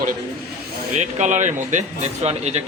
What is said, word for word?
red কালারের মধ্যে next one এই যে